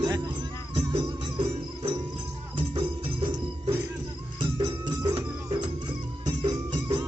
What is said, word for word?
(no speech)